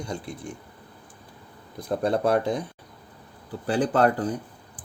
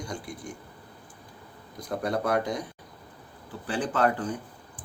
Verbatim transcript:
हल कीजिए। तो इसका पहला पार्ट है, तो पहले पार्ट में